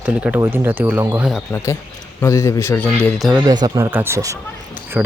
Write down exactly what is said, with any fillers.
তালিকাটা ওই দিন রাতে উল্লঙ্ঘ হয় আপনাকে নদীতে বিসর্জন দিয়ে দিতে হবে। ব্যাস, আপনার কাজ শেষ।